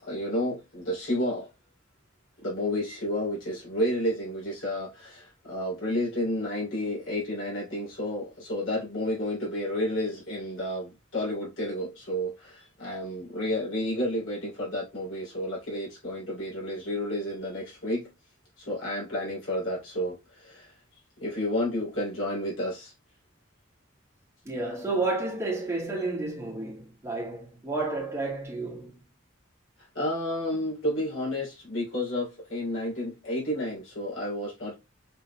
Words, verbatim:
uh, you know, the Shiva, the movie Shiva, which is re-releasing, which is uh, uh, released in nineteen eighty-nine, I think. So, so that movie going to be released in the Tollywood Telugu. So, I'm re re eagerly waiting for that movie. So, luckily, it's going to be released, re-released in the next week. So, I am planning for that. So, if you want, you can join with us. Yeah, so what is the special in this movie? Like, what attract you? Um, to be honest, because of in nineteen eighty-nine, so I was not